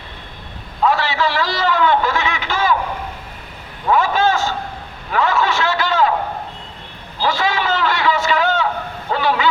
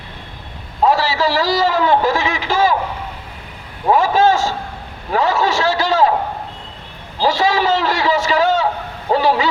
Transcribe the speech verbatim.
ಆದರೆ ಇದೆಲ್ಲವನ್ನು ಬದಿಗಿಟ್ಟು ವಾಪಸ್ ನಾಲ್ಕು ಶೇಕಡ ಮುಸಲ್ಮಾನರಿಗೋಸ್ಕರ ಒಂದು